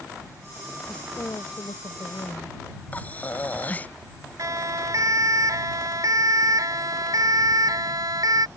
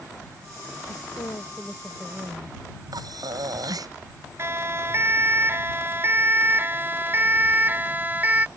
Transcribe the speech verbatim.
Esto suele ser bueno. Ay.